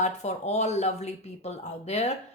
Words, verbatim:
for all lovely people out there.